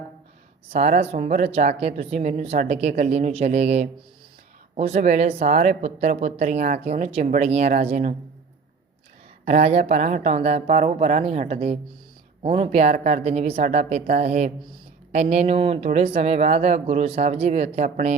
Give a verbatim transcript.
ਸਾਰਾ ਸੁੰਬਰ ਰਚਾ ਕੇ ਤੁਸੀਂ ਮੈਨੂੰ ਛੱਡ ਕੇ ਇਕੱਲੀ ਨੂੰ ਚਲੇ ਗਏ। ਉਸ ਵੇਲੇ ਸਾਰੇ ਪੁੱਤਰ ਪੁੱਤਰੀਆਂ ਆ ਕੇ ਉਹਨੂੰ ਚਿੰਬੜ ਗਈਆਂ ਰਾਜੇ ਨੂੰ। ਰਾਜਾ ਪਰਾਂ ਹਟਾਉਂਦਾ ਪਰ ਉਹ ਪਰਾਂ ਨਹੀਂ ਹਟਦੇ, ਉਹਨੂੰ ਪਿਆਰ ਕਰਦੇ ਨੇ ਵੀ ਸਾਡਾ ਪਿਤਾ ਇਹ। ਇੰਨੇ ਨੂੰ ਥੋੜ੍ਹੇ ਸਮੇਂ ਬਾਅਦ ਗੁਰੂ ਸਾਹਿਬ ਜੀ ਵੀ ਉੱਥੇ ਆਪਣੇ